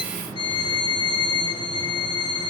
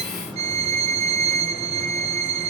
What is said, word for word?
(no speech)